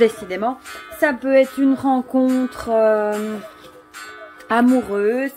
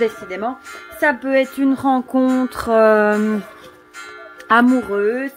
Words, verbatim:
Décidément, ça peut être une rencontre euh, amoureuse,